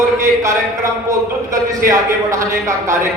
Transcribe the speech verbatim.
के कार्यक्रम को द्रुत गति से आगे बढ़ाने का कार्य